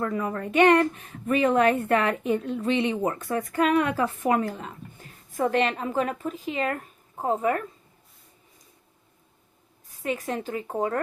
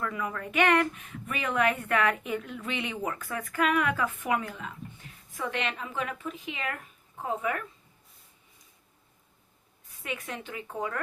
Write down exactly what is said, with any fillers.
over and over again, realize that it really works. So it's kind of like a formula. So then I'm going to put here cover, six and three quarters.